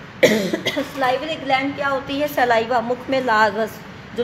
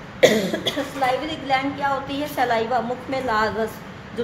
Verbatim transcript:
Salivary gland क्या होती है? सलाइवा, मुख में लार रस